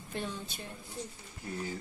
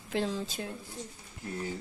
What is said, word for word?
Pelo Monteverde. Que